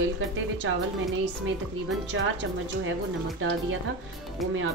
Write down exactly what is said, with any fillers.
boil करते हुए चावल मैंने इसमें तकरीबन चार चम्मच जो है वो नमक डाल दिया था, वो मैं